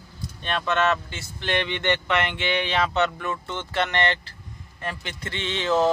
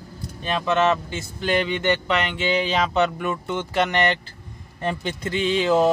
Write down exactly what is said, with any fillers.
यहाँ पर आप डिस्प्ले भी देख पाएंगे। यहाँ पर Bluetooth connect, M P three और